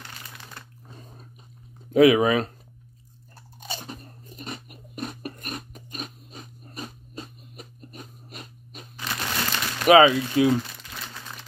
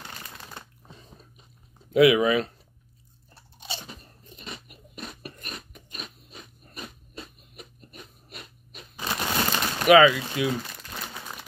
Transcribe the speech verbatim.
Let it rain. Alright, YouTube.